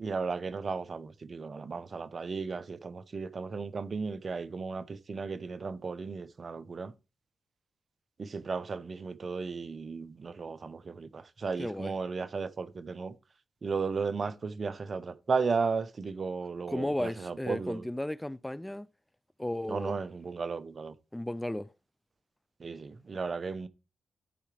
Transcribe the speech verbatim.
Y la verdad que nos la gozamos, típico. Ahora vamos a la playica, si estamos chill, estamos en un camping en el que hay como una piscina que tiene trampolín y es una locura. Y siempre vamos al mismo y todo y nos lo gozamos que flipas. O sea, y Qué es guay. como el viaje de folk que tengo. Y lo, lo demás, pues viajes a otras playas, típico, luego ¿Cómo viajes vais? a Eh, ¿con pueblos. tienda de campaña No, no, o es un bungalow, bungalow. un bungalow? Sí, sí. Y la verdad que hay